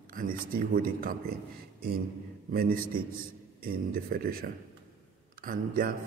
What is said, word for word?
and is still holding campaign in many states in the Federation. And there are